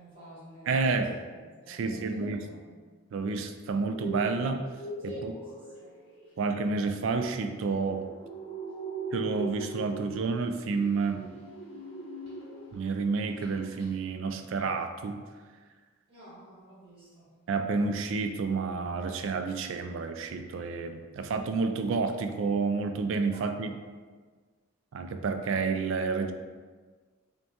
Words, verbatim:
Eh, sì, sì, l'ho vis- l'ho vista molto bella e poi qualche mese fa è uscito, che l'ho visto l'altro giorno, il film, il remake del film di Nosferatu. È appena uscito, ma rec- a dicembre è uscito e è fatto molto gotico, molto bene, infatti, anche perché il,